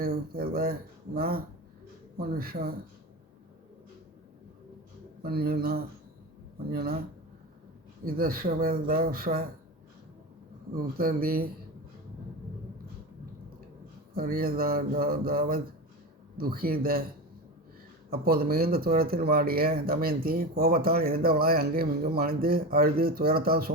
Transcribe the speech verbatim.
Тебе на мನುಷ್я Манюна, Манюна, і дешеведавша в тобі Ariadavat Duhide அப்போது மிகுந்த துயரத்தில் வாடிய தமயந்தி கோபத்தால் இருந்தவளாய் அங்கேயும் இங்கும் அணைந்து அழுது துயரத்தால்